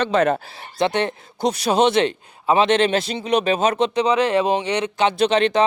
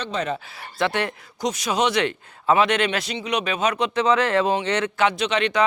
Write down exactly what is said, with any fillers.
ভাইরা যাতে খুব সহজেই আমাদের এই মেশিনগুলো ব্যবহার করতে পারে এবং এর কার্যকারিতা